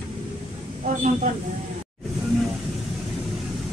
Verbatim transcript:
Oh nonton.